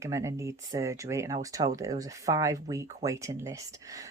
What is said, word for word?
ligament and needs surgery, and I was told that there was a five week waiting list.